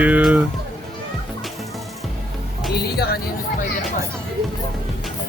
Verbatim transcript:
you. Pili ka kanina Spider-Man.